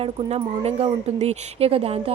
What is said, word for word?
మాట్లాడకుండా మౌనంగా ఉంటుంది. ఇక దాంతో